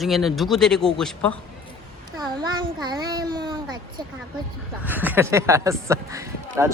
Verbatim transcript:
중에는 누구 데리고 오고 싶어? 엄마랑 가나이모랑 같이 가고 싶어. 그래, 알았어.